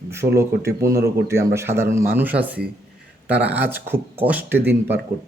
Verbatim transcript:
ষোলো কোটি পনেরো কোটি আমরা সাধারণ মানুষ আছি, তারা আজ খুব কষ্টে দিন পার করতে